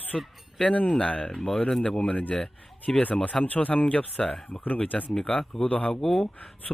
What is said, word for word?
숯 빼는 날 뭐 이런 데 보면 이제 티비에서 뭐 삼초 삼겹살 뭐 그런 거 있지 않습니까? 그거도 하고 숯